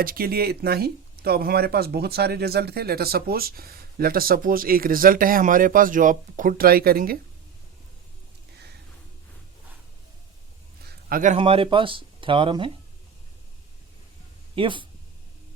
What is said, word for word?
आज के लिए इतना ही। तो अब हमारे पास बहुत सारे रिजल्ट थे। Let us suppose let us suppose एक रिजल्ट है हमारे पास जो आप खुद ट्राई करेंगे। अगर हमारे पास थ्योरम है, इफ